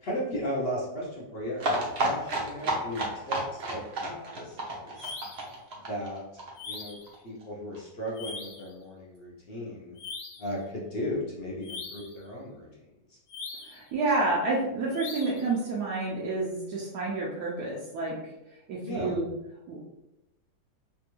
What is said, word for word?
kind of a uh, last question for you. That, you know, people who are struggling with their morning routine uh, could do to maybe improve their own routines? Yeah, I, the first thing that comes to mind is just find your purpose. Like, if yeah. you